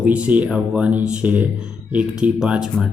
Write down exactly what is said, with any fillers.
વિષય આવવાની છે એક થી પાંચ માટે।